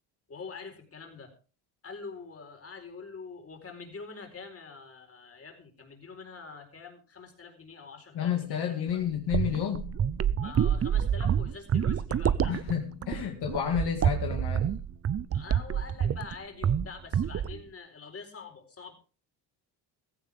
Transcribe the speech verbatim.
وهو عارف الكلام ده. قال له قعد يقول له، وكان مديله منها كام يا يا ابني؟ كان مديله منها كام؟ خمسة آلاف جنيه او عشرة آلاف خمسة آلاف جنيه من اتنين مليون؟ ما هو خمسة آلاف وازازه الويسكي بقى. طب وعمل ايه ساعتها لما عرف؟ هو قال لك بقى عادي وبتاع، بس بعدين القضيه صعبه صعبه.